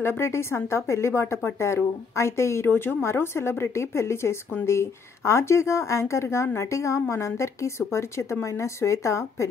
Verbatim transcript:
Celebrities అంతా పెళ్లి బాట పట్టారు. అయితే ఈరోజు మరో సెలబ్రిటీ పెళ్లి చేసుకుంది. ఆర్జేగా, యాంకర్గా, నటిగా మనందరికీ సుపరిచితమైన శ్వేత